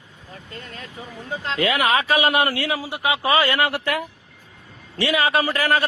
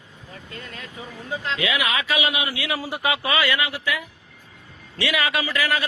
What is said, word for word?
ಏನ್ ಹಾಕಲ್ಲ ನಾನು, ನೀನ ಮುಂದಕ್ಕೆ ಹಾಕೋ, ಏನಾಗುತ್ತೆ? ನೀನೇ ಹಾಕೊಂಡ್ಬಿಟ್ರೆ ಏನಾಗುತ್ತೆ?